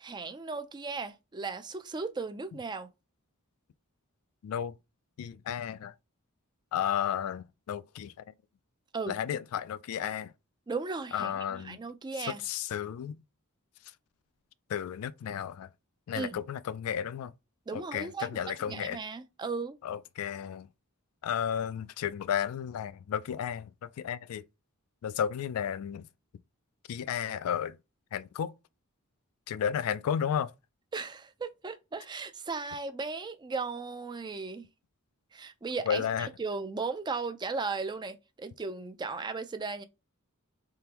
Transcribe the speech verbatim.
Hãng Nokia là xuất xứ từ nước nào? Nokia hả? Ờ, Nokia là Ừ, hãng điện thoại Nokia. đúng rồi, hãng điện Ờ, thoại Xuất Nokia. xứ từ nước nào hả? Này là Ừ, cũng là công nghệ đúng không? đúng Ok, rồi, chính xác, chấp cũng nhận là là công công nghệ nghệ. mà. Ừ, Ok. Ờ, trường đoán là Nokia. Nokia thì nó giống như là Kia ở Hàn Quốc. Trường đoán ở Hàn Quốc đúng không? sai bé rồi. Bây giờ Vậy An sẽ cho là Trường bốn câu trả lời luôn này để Trường chọn a bê xê đê nha.